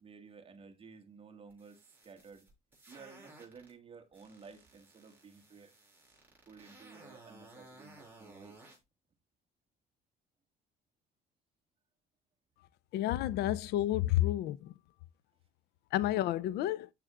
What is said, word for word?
where your energy is no longer scattered. You are you know, present in your own life instead of being pu- pulled into you know, unnecessary roles. Yeah, that's so true. Am I audible?